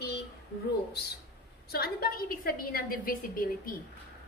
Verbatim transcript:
rules. So, ano bang ibig sabihin ng divisibility?